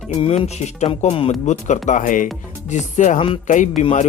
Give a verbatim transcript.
immune system को मजबूत करता है, जिससे हम कई बीमारियों